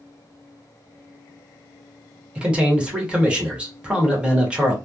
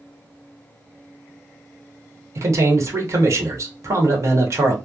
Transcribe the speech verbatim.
It contained three commissioners, prominent men of Charles.